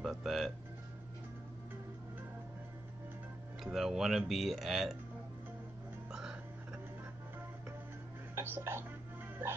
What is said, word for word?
about that. Because I want to be at...